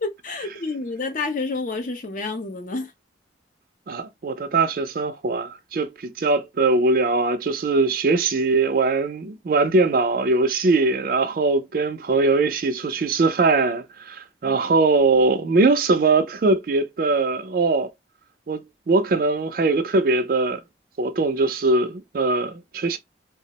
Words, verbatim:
你你的大学生活是什么样子的呢？啊，我的大学生活啊就比较的无聊啊，就是学习、玩玩电脑游戏，然后跟朋友一起出去吃饭，然后没有什么特别的哦。我我可能还有个特别的活动，就是呃吹